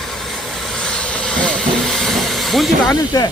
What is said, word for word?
문제 많을 때